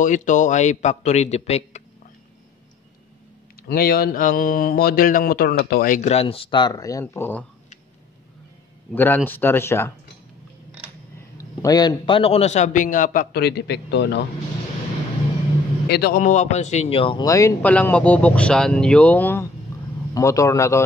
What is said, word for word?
So, ito ay factory defect. Ngayon, ang model ng motor na to ay Grand Star. Ayan po. Grand Star siya. Ngayon, paano ko nasabing uh, factory defect to, no? Ito kung mapapansin nyo, ngayon palang mabubuksan yung motor na to.